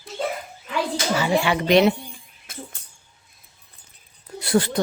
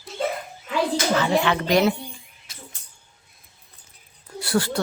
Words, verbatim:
ভালো থাকবেন, সুস্থ